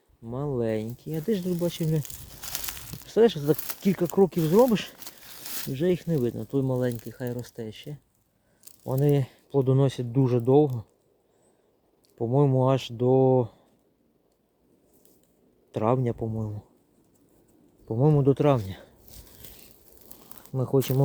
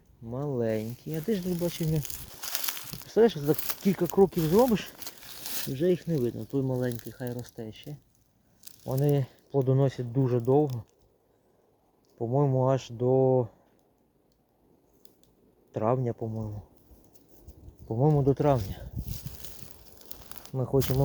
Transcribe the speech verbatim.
Маленькі. А де ж тут бачив не... Представляєш, що так кілька кроків зробиш, і вже їх не видно. Той маленький хай росте ще. Вони плодоносять дуже довго. По-моєму, аж до травня, по-моєму. По-моєму, до травня. Ми хочемо